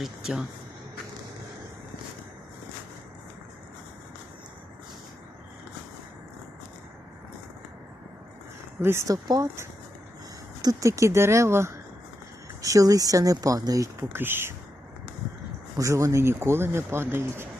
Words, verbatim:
життя. Листопад. Тут такі дерева, що листя не падають поки що. Може, вони ніколи не падають.